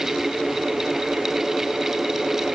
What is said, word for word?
(no speech)